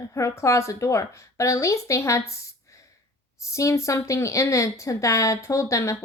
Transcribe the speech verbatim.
her closet door, but at least they had seen something in it that told them it